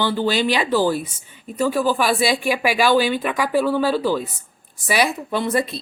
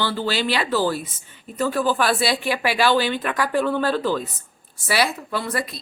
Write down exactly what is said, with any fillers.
quando o M é dois. Então, o que eu vou fazer aqui é pegar o M e trocar pelo número dois, certo? Vamos aqui.